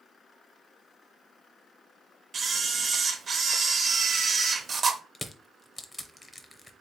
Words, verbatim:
(no speech)